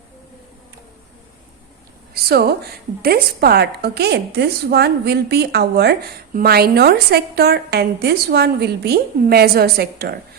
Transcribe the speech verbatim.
So this part, okay, this one will be our minor sector and this one will be major sector.